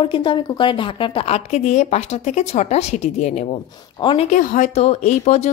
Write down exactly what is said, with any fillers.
কিন্তু আমি কুকারের ঢাকনাটা আটকে দিয়ে পাঁচটা থেকে ছটা সিটি দিয়ে নেব। অনেকে হয়তো এই পর্যন্ত